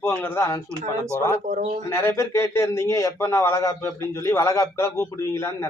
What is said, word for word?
எப்போங்கிறத announcement பண்ண போறோம். நிறைய பேர் கேட்டே இருந்தீங்க எப்ப நான் வளகாப்பு அப்படின்னு சொல்லி. வளகாப்புக்கெல்லாம் கூப்பிடுவீங்களான்னு